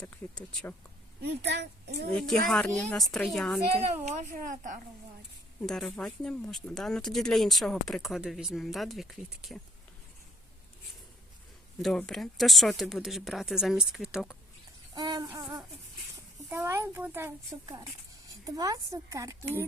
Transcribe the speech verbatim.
багато квіточок. Ну, так, ну, які гарні в нас троянди. Це не можна дарувати. Дарувати не можна, да? Ну тоді для іншого прикладу візьмемо, да? Дві квітки. Добре. То що ти будеш брати замість квіток? Ем, давай буде цукерки. Два цукерки.